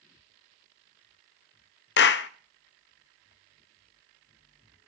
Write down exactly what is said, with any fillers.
(no speech)